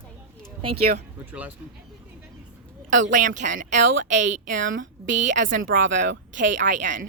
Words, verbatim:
Thank you. Thank you. What's your last name? Oh, Lampkin. L A M B as in Bravo, K I N.